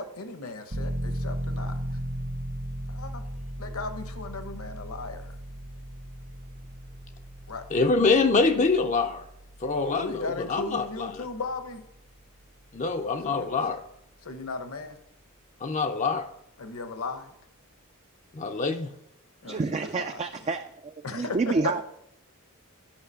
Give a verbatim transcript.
any man said, except an ox. Uh, let God be true and every man a liar. Right. Every man may be a liar, for all I know, but I'm not lying. You too, Bobby? No, I'm not a liar. So you're not a man? I'm not a liar. Have you ever lied? Not lately. He be hot.